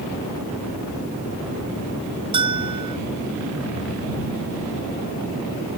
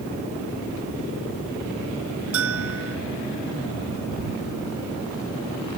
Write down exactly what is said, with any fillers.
(no speech)